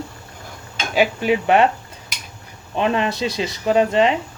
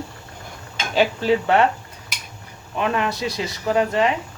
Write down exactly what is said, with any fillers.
এক প্লেট ভাত অনায়াসে শেষ করা যায়।